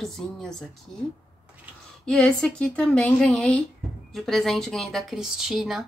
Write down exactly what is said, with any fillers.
florzinhas aqui. E esse aqui também ganhei de presente, ganhei da Cristina,